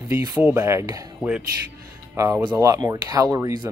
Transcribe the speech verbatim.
V full bag, which uh, was a lot more calories than